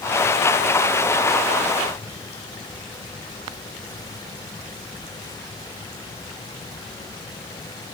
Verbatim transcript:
(no speech)